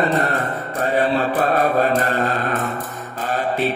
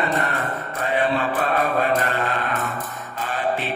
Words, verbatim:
परम पावना।